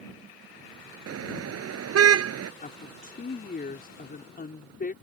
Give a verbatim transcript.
After two years of an unbearable